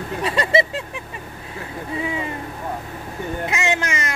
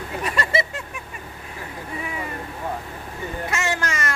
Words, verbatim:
ใครมา